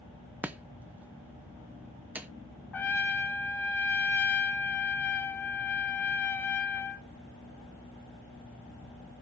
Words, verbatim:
(no speech)